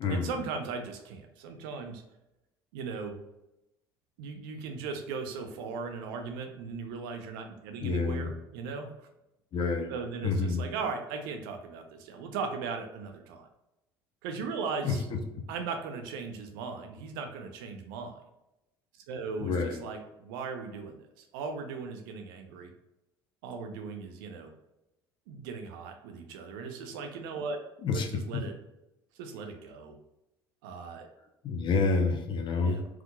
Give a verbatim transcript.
Mm. And sometimes I just can't. Sometimes, you know, you, you can just go so far in an argument and then you realize you're not getting Yeah. anywhere, you know? Right. So then it's just like, Mhm. all right, I can't talk about this now. We'll talk about it another time. Because you realize I'm not going to change his mind. He's not going to change mine. So it's just Right. like, why are we doing this? All we're doing is getting angry. All we're doing is, you know, getting hot with each other. And it's just like, you know what? Let's just let it, let's just let it go. Uh, Yeah, you know? yeah.